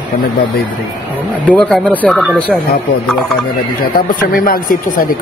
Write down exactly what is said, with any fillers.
Kaya nagbabibrate. Oo nga. Dual camera siya ata pala siya. No? Apo, dual camera din siya. Tapos siya may mag-save siya sa likod.